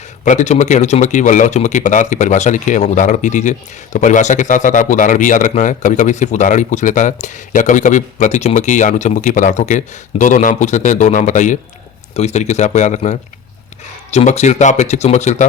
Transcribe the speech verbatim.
प्रतिचुंबकीय अणुचुंबकीय व लवचुंबकीय पदार्थ की परिभाषा लिखिए एवं उदाहरण भी दीजिए। तो परिभाषा के साथ साथ आपको उदाहरण भी याद रखना है। कभी कभी सिर्फ उदाहरण ही पूछ लेता है या कभी कभी प्रतिचुंबकीय या अणुचुंबकीय पदार्थों के दो दो नाम पूछ लेते हैं, दो नाम बताइए। तो इस तरीके से आपको याद रखना है। चुंबकशीलता, अपेक्षिक चुंबकशीलता